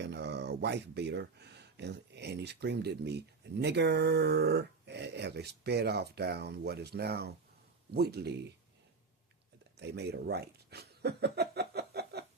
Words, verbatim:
and a wife beater, and, and he screamed at me, "Nigger," as they sped off down what is now Wheatley. They made a right.